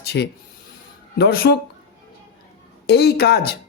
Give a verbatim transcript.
আছে। দর্শক, এই কাজ